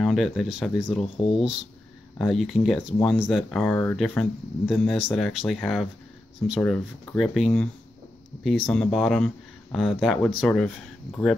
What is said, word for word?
around it. They just have these little holes. Uh, you can get ones that are different than this that actually have some sort of gripping piece on the bottom. Uh, that would sort of grip